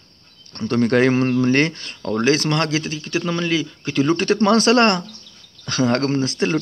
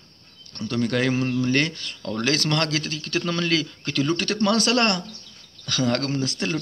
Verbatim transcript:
तुम्ही काय म्हणले, अहो लईच महाग घेतात की कितीतनं म्हणली, किती लुटतात माणसाला. अगं नसतं लुट